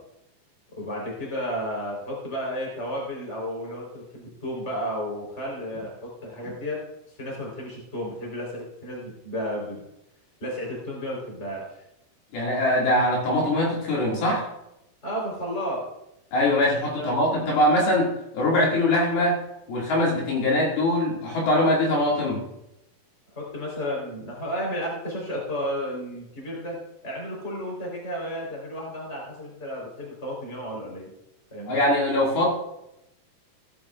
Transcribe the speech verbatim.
وبعد كده تحط بقى ايه توابل، او لو انت بتحب التوم بقى او خل آه، حط الحاجات ديت. بس في ناس ما بتحبش التوم، بتحب لسعة، في ناس بتبقى لسعة التوم دي ما بتحبهاش. يعني آه، ده على الطماطم وهي بتتفرم صح؟ اه بالخلاط. ايوه ماشي، احط طماطم. طبعا مثلا ربع كيلو لحمه والخمس بتنجانات دول احط عليهم قد ايه طماطم؟ حط مثلا، اعمل عارف انت شاشه الكبير ده، اعمله كله وانت كده كده بقى تعمله واحده واحده على حسب انت بتحب الطماطم يوم ولا ايه. آه، فاهمني؟ يعني لو فض